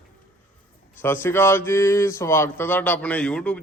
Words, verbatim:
ਸਤਿ ਸ਼੍ਰੀ ਅਕਾਲ ਜੀ, ਸਵਾਗਤ ਹੈ ਤੁਹਾਡਾ ਆਪਣੇ YouTube